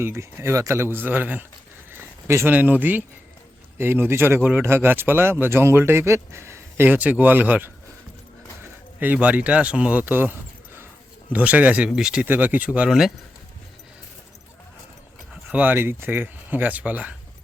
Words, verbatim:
এবার তাহলে বুঝতে পারবেন। পেছনে নদী, এই নদী চরে গড়ে ওঠা গাছপালা বা জঙ্গল টাইপের। এই হচ্ছে গোয়ালঘর। এই বাড়িটা সম্ভবত ধসে গেছে বৃষ্টিতে বা কিছু কারণে। আবার এদিক থেকে গাছপালা।